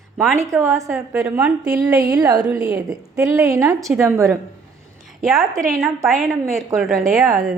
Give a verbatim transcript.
மாணிக்கவாசக பெருமான் தில்லையில் அருளியது. தில்லைனா சிதம்பரம். யாத்திரைனா பயணம் மேற்கொள்கிறோம் இல்லையா, அது